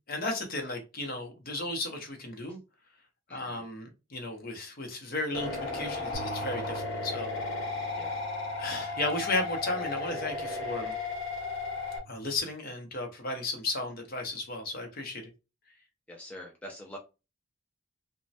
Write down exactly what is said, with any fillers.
And that's the thing, like, you know, there's only so much we can do. Um, you know, with with very little communication, it's it's very difficult. So Yeah. yeah, I wish we had more time, and I want to thank you for uh, listening and uh, providing some sound advice as well. So I appreciate it. Yes, sir. Best of luck.